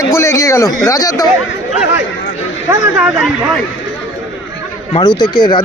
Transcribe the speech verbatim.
গোল এগিয়ে গেল রাজার দাও মারু থেকে